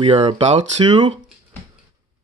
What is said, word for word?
We are about to